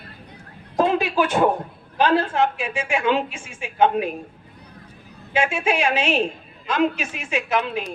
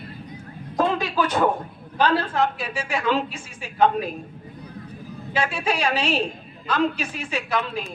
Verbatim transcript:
तुम भी कुछ हो। कर्नल साहब कहते थे हम किसी से कम नहीं, कहते थे या नहीं, हम किसी से कम नहीं।